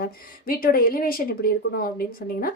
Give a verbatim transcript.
வீட்டோட எலிவேஷன் இப்படி இருக்கணும் அப்படின்னு சொன்னீங்கன்னா